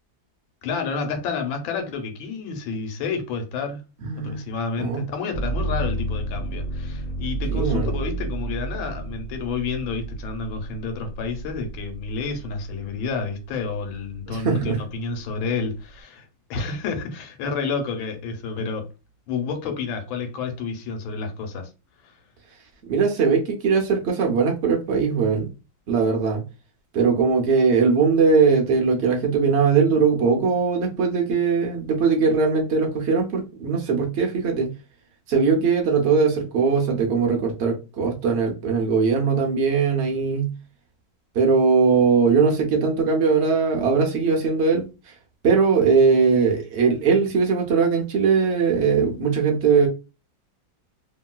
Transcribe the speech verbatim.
Claro, no, acá está la más cara, creo que quince, dieciséis puede estar aproximadamente. Oh, Está muy atrás, muy raro el tipo de cambio. Y te sí, consulto, porque viste, como que de la nada me entero, voy viendo, viste, charlando con gente de otros países, de que Milei es una celebridad, viste, o el- todo el mundo tiene una opinión sobre él. Es re loco que eso, pero ¿vo- ¿vos qué opinás? ¿Cuál es, cuál es tu visión sobre las cosas? mira, se ve que quiere hacer cosas buenas por el país, weón, la verdad. Pero como que el boom de, de lo que la gente opinaba de él duró poco después de que, después de que realmente lo escogieron, por, no sé por qué, fíjate. Se vio que trató de hacer cosas, de cómo recortar costos en el, en el gobierno también, ahí. Pero yo no sé qué tanto cambio habrá, habrá seguido haciendo él. Pero eh, él, él, si hubiese postulado acá en Chile, eh, mucha gente